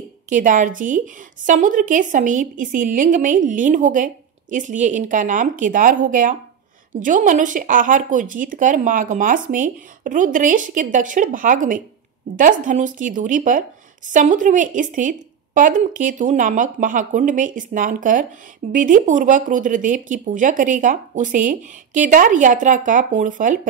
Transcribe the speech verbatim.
केदार जी समुद्र के समीप इसी लिंग में लीन हो गए, इसलिए इनका नाम केदार हो गया। जो मनुष्य आहार को जीतकर माघ मास में रुद्रेश के दक्षिण भाग में दस धनुष की दूरी पर समुद्र में स्थित पद्म केतु नामक महाकुंड में स्नान कर विधि पूर्वक रुद्रदेव की पूजा करेगा, उसे केदार यात्रा का पूर्ण फल